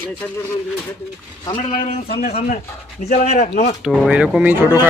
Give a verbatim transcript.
সামনে সামনে নিচে লাগাই রাখ। তো এরকমই ছোটোখাটো